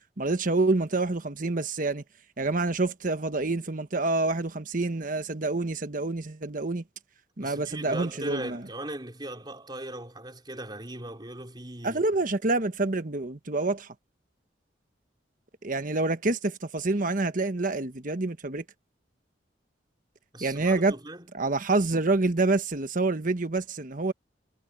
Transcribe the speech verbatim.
ما رضيتش اقول منطقه واحد وخمسين، بس يعني يا جماعه انا شفت فضائيين في المنطقه واحد وخمسين، آه، صدقوني صدقوني صدقوني. ما بس في بصدقهمش دلوقتي دول طلعت ما. كمان ان في اطباق طايره وحاجات كده غريبه، وبيقولوا في. اغلبها شكلها متفبرك، ب- بتبقى واضحه. يعني لو ركزت في تفاصيل معينه هتلاقي ان لا، الفيديوهات دي متفبركه. بس يعني هي برضه جت فاهم. على حظ الراجل ده بس اللي صور الفيديو، بس ان هو